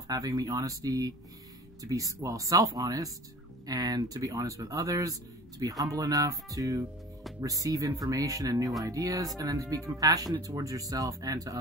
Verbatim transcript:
having the honesty to be, well, self-honest, and to be honest with others, to be humble enough to receive information and new ideas, and then to be compassionate towards yourself and to others.